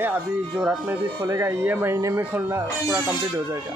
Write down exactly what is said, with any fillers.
अभी जोरहाट में भी खोलेगा, ये महीने में खोलना पूरा कंप्लीट हो जाएगा।